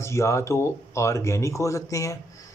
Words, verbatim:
या तो ऑर्गेनिक हो सकते हैं